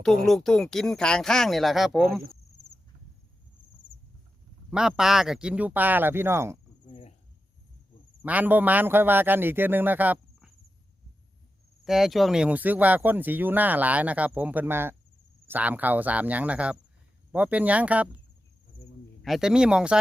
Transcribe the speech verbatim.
ทุ่งลูกทุ่งกินข้างข้างนี่แหละครับผมมาปลากับกินอยู่ปลาล่ะพี่น้องมานบ่มานค่อยว่ากันอีกเทีนึงนะครับแต่ช่วงนี้หูซึกว่าคนสีอยู่หน้าหลายนะครับผมเพิ่นมาสามเข่าสามหยังนะครับบ่เป็นหยังครับให้แต่มีมอง